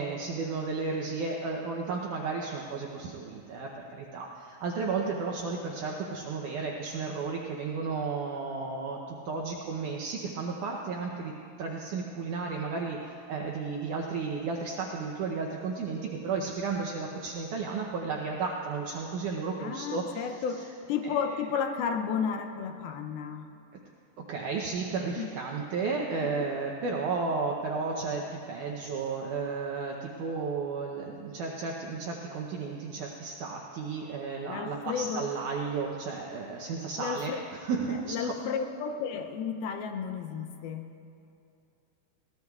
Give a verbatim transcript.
si vedono delle eresie, ogni tanto magari sono cose costruite, eh, per carità, altre volte però so di per certo che sono vere, che sono errori che vengono tutt'oggi commessi, che fanno parte anche di tradizioni culinarie magari eh, di, di, altri, di altri stati, addirittura di altri continenti, che però ispirandosi alla cucina italiana poi la riadattano, diciamo così, al loro gusto. Ah, certo, tipo, tipo la carbonara con la panna. Ok, sì, terrificante, eh, però, però c'è il peggio, eh, tipo in certi, in certi continenti, in certi stati, eh, la, la pasta all'aglio, cioè senza sale. L'alfredo che in Italia non esiste.